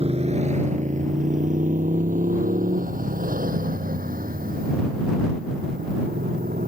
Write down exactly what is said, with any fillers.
(no speech)